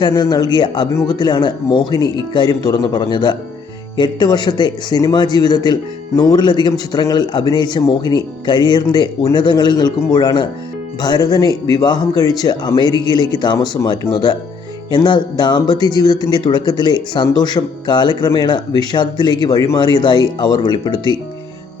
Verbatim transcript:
Channel നൽകിയ അഭിമുഖത്തിലാണ് മോഹിനി ഇക്കാര്യം തുറന്നു പറഞ്ഞത്. എട്ട് വർഷത്തെ സിനിമാ ജീവിതത്തിൽ നൂറിലധികം ചിത്രങ്ങളിൽ അഭിനയിച്ച മോഹിനി കരിയറിൻ്റെ ഉന്നതങ്ങളിൽ നിൽക്കുമ്പോഴാണ് ഭരതനെ വിവാഹം കഴിച്ച് അമേരിക്കയിലേക്ക് താമസം മാറ്റുന്നത്. എന്നാൽ ദാമ്പത്യ ജീവിതത്തിൻ്റെ തുടക്കത്തിലെ സന്തോഷം കാലക്രമേണ വിഷാദത്തിലേക്ക് വഴിമാറിയതായി അവർ വെളിപ്പെടുത്തി.